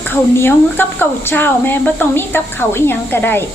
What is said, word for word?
ข้าวเหนียวกับข้าวเจ้าแม่บ่ต้องมีกับข้าวอีหยังก็ได้